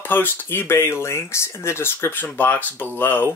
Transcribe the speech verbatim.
Post eBay links in the description box below.